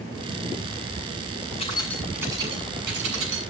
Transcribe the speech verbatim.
(no speech)